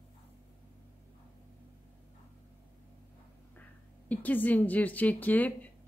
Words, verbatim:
iki zincir çekip